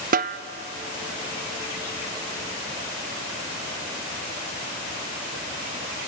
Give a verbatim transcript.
(no speech)